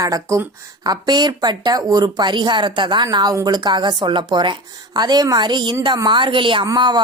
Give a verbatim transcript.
நடக்கும். அப்பேற்பட்ட ஒரு பரிகாரத்தை தான் நான் உங்களுக்காக சொல்ல போறேன். அதே மாதிரி இந்த மார்கழி அமாவாசை